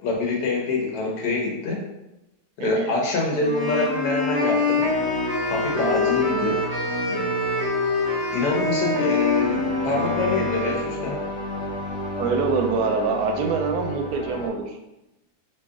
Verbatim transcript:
birlikte evdeydik. Hanım köye gitti. Hı Eee, hı. akşamüzeri bunlara bir menemen yaptım. Hafif de acılıydı. İnanır mısın, eee, parmaklarını yediler ya çocuklar. Öyle olur bu arada. Acı menemen muhteşem olur.